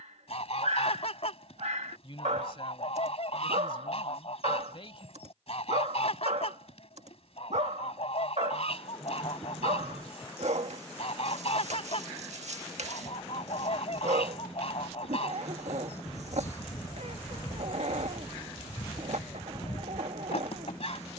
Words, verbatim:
universality. If he's wrong, they can.